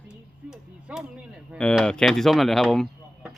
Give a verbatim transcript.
เออแขนสีส้มนั่นเลยครับผม